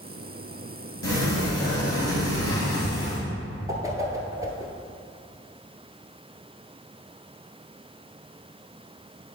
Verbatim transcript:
(no speech)